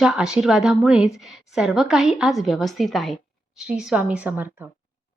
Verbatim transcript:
च्या आशीर्वादामुळेच सर्व काही आज व्यवस्थित आहे. श्री स्वामी समर्थ.